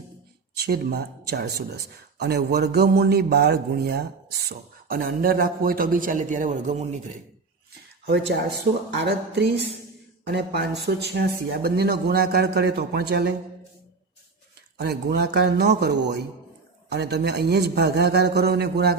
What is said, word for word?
છેદમાં ચારસો દસ અને વર્ગમૂળની બાર ગુણ્યા સો અને અંદર રાખવું હોય તો બી ચાલે, ત્યારે વર્ગમૂળ નીકળે. હવે ચારસો આડત્રીસ અને પાંચસો છ્યાસી આ બંનેનો ગુણાકાર કરે તો પણ ચાલે, અને ગુણાકાર ન કરવો હોય અને તમે અહીંયા જ ભાગાકાર કરો અને ગુણાકાર